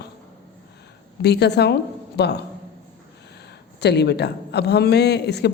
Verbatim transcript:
B का sound बा। चलिए बेटा अब हमें इसके